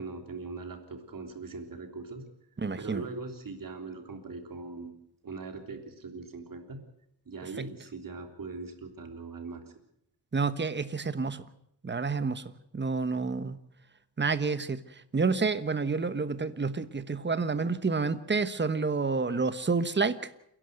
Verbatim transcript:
no tenía una laptop con suficientes recursos, Me pero imagino. luego sí ya me lo compré con una R T X tres mil cincuenta y ahí Perfecto. sí ya pude disfrutarlo al máximo. No, es que, es que es hermoso. La verdad es hermoso. No, no, nada que decir. Yo no sé, bueno, yo lo, lo que, estoy, lo estoy, que estoy jugando también últimamente son lo- los Souls-like.